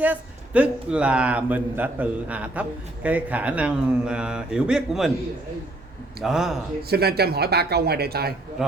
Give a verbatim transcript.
tức là mình đã tự hạ thấp cái khả năng uh, hiểu biết của mình đó. Xin anh Trâm hỏi ba câu ngoài đề tài. Rồi.